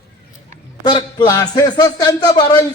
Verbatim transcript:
तर क्लासेसच त्यांचा बारावी